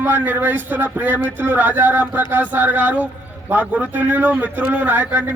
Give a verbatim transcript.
నిర్వహిస్తున్న ప్రియమిత్రులు రాజారాం ప్రకాష్ సార్ గారు మా గురుతుల్యులు మిత్రులు నాయకండి